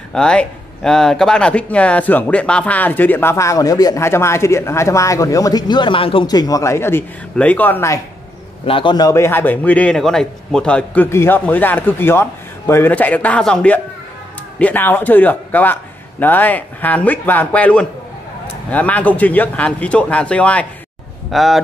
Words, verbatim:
Đấy, à, các bác nào thích uh, xưởng có điện ba pha thì chơi điện ba pha, còn nếu điện hai trăm hai mươi chơi điện hai trăm hai mươi, còn nếu mà thích nữa là mang công trình hoặc lấy nữa thì lấy con này là con N B hai bảy mươi D này. Con này một thời cực kỳ hot, mới ra nó cực kỳ hot bởi vì nó chạy được đa dòng điện, điện nào nó cũng chơi được các bạn. Đấy, hàn mic và hàn que luôn. Đấy, mang công trình nhất, hàn khí trộn, hàn C O hai. À,